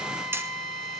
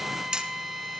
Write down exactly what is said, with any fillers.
(no speech)